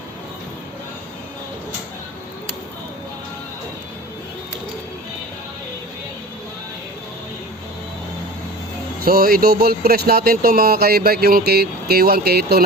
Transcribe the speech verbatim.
So i-double press natin to mga ka-e-bike, yung K one, K two